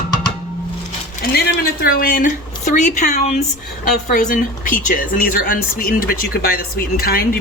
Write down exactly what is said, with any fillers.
And then I'm gonna throw in three pounds of frozen peaches. And these are unsweetened, but you could buy the sweetened kind.